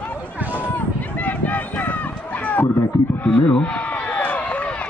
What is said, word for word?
Quarterback keep up the middle.